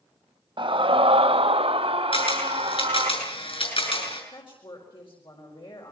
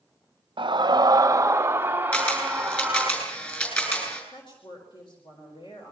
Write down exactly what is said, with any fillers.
Patchwork gives one a rare